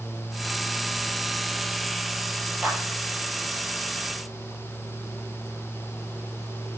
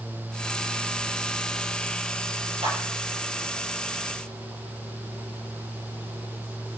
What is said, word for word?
(no speech)